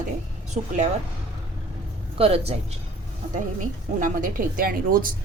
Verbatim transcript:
ते सुकल्यावर करत जायचे. आता हे मी उन्हामध्ये ठेवते आणि रोज